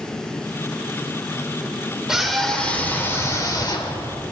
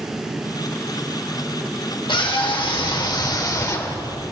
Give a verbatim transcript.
(no speech)